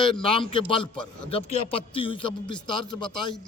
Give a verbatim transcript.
नाम के बल पर, जबकि आपत्ति हुई सब विस्तार से बताई।